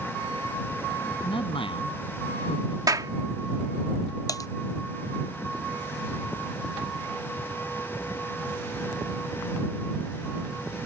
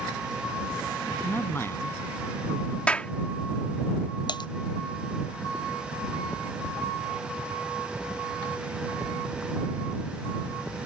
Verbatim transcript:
Medland.